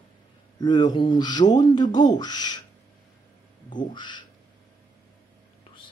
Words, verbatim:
Le rond jaune de gauche. Gauche.